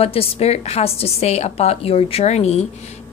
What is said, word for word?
what the Spirit has to say about your journey